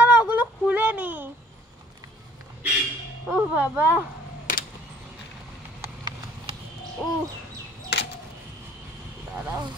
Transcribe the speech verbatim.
ওগুলো খুলে নি। ও বাবা, ও দাঁড়াও।